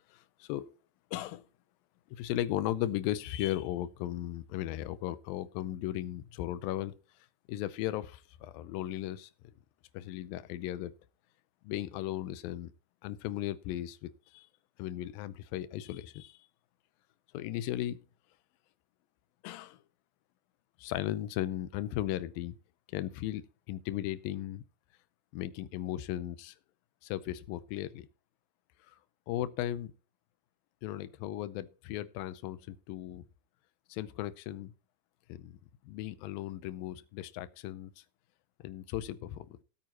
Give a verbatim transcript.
So if you say like one of the biggest fear overcome, I mean, I overcome, overcome during solo travel is the fear of uh, loneliness, and especially the idea that being alone is an unfamiliar place with, I mean, will amplify isolation. So initially, silence and unfamiliarity can feel intimidating, making emotions surface more clearly. Over time, you know, like however that fear transforms into self-connection, and being alone removes distractions and social performance.